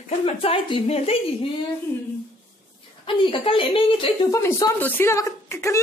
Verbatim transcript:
cái mà trai tùy miền đấy gì anh gì cả cái lệ mấy cái tụi tụi mình xóm đồ xí là cái cái